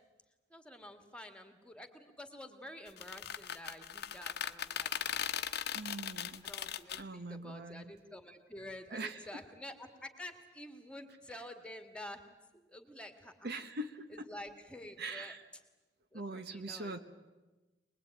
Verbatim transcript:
So I told him I'm fine, I'm good. I couldn't because it was very embarrassing that I did that. I don't want to even Oh think my about it. I God. didn't tell my parents. I didn't tell. I, could not, I, I can't even tell them that. They'll be like, "Ah, ah." It's like, hey, but so Oh, for it will me be now, so.